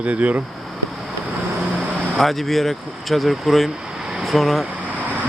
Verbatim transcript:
ediyorum. Hadi bir yere çadır kurayım. Sonra